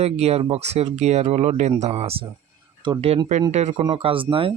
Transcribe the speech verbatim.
Gear বক্সের gear হলো ডেন দেওয়া আছে, তো ডেন পেন্টের কোনো কাজ নাই।